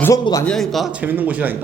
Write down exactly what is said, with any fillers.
무서운 곳 아니라니까. 재밌는 곳이라니까.